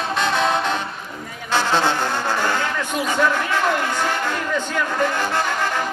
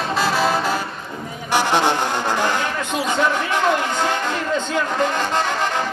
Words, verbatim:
Tiene su ser vivo y siempre y reciente.